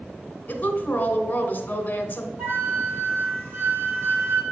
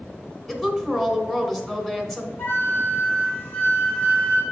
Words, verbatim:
It looked for all the world as though they had some